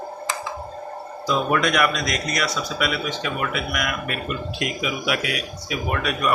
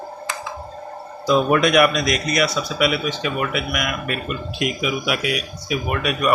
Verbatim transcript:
तो वोल्टेज आपने देख लिया। सबसे पहले तो इसके वोल्टेज मैं बिल्कुल ठीक करूँ ताकि इसके वोल्टेज जो